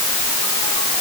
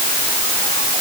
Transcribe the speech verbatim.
(no speech)